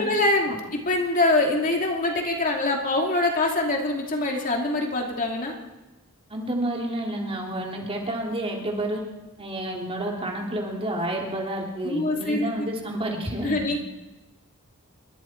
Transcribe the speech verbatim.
இல்ல இப்ப இந்த இந்த இத உங்கள்ட்ட கேக்குறாங்கல்ல, அப்ப அவங்களோட காசு அந்த இடத்துல மிச்சமாயிடுச்சு. அந்த மாரி பார்த்துட்டாங்கன்னா? அந்த மாதிரிலாம் இல்லங்க. அவங்க என்ன கேட்டா வந்து என்கிட்ட பாரு என்னோட கணக்குல வந்து ஆயிரம் ரூபாய் தான் இருக்கு. ஓ! நீ சரி, தான் சரி. வந்து சம்பாரிக்கிற. நீ